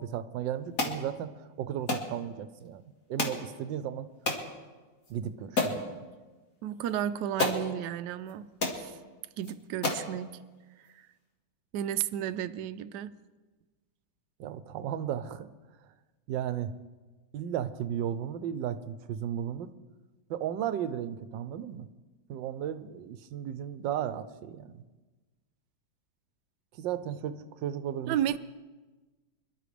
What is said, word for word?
Biz aklına gelmeyecek. Çünkü zaten o kadar uzak kalmayacaksın yani. Emin ol, istediğin zaman gidip görüşmek. Bu kadar kolay değil yani ama gidip görüşmek. Enes'in de dediği gibi. Ya tamam da yani illaki bir yol bulunur, illaki bir çözüm bulunur. Ve onlar gelir en kötü, anladın mı? Çünkü onların işin gücün daha rahat şey yani. Ki zaten çocuk çocuk olur. Ha,